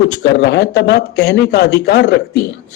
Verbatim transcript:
कुछ कर रहा है तब आप कहने का अधिकार रखती हैं।